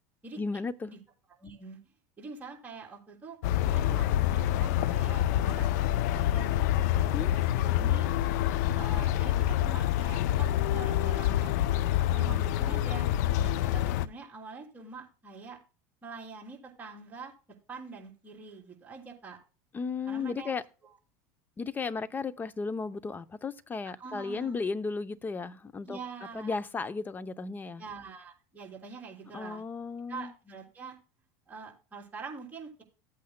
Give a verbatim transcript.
Jadi di Gimana tuh? ditekanin. Jadi misalnya kayak waktu itu kayak kayak Hmm. si cewek ini, eee, dia tuh kayak ngerasa apa, eee, dirugikan aja. Padahal sebenarnya awalnya cuma kayak melayani tetangga depan dan kiri gitu aja, Kak. Karena Mmm, jadi mereka yang kayak butuh. jadi kayak mereka request dulu mau butuh apa, terus kayak kalian Heeh. beliin dulu gitu ya? Untuk apa, Iya. jasa gitu kan jatuhnya ya? Iya, ya jatuhnya kayak gitulah. Kita Oh. ibaratnya, eee, kalau sekarang mungkin kit